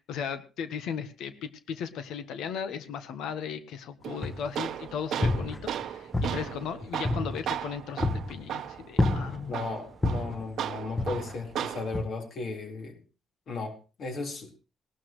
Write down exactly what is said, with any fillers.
O sea, te dicen este, pizza especial italiana, es masa madre, queso crudo y todo así, y todo se ve bonito y fresco, ¿no? Y ya cuando ves te ponen trozos de piña así de... No, no, no, no puede ser. O sea, de verdad que no. Eso es